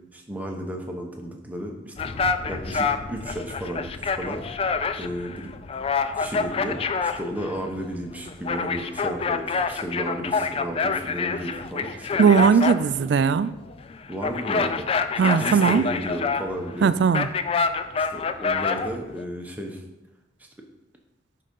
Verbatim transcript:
İşte mahalleden falan tanıdıkları, işte yaklaşık üç yaş falan falan e, bir kişi oluyor. İşte o da abi de bileymiş gibi. Bu hangi dizide ya? Ha tamam. Ha tamam. Onlar da e, şey, işte